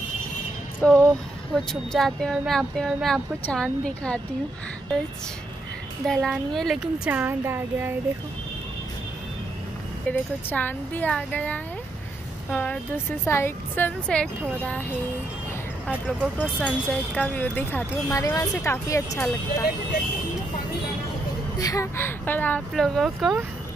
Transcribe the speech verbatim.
तो वो छुप जाते हैं और मैं आते हैं और मैं आपको चांद दिखाती हूँ। ढलानी है लेकिन चांद आ गया है, देखो ये देखो चांद भी आ गया है और दूसरी साइड सनसेट हो रहा है। आप लोगों को सनसेट का व्यू दिखाती हूँ, हमारे वहाँ से काफ़ी अच्छा लगता है और आप लोगों को